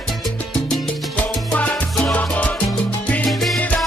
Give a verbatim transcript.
con falso amor mi vida